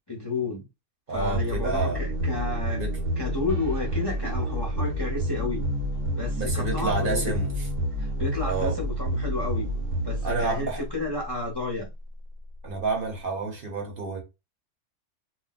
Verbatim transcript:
بترول. فهي فبتبقى الموضوع ك ك بت... كدهون وكده ك هو حوار كارثي قوي، بس بس بيطلع كطعم دسم. وكده بيطلع اه، دسم وطعمه حلو قوي، بس انا كهيلث بح... وكده لا ضايع. انا بعمل حواوشي برضو.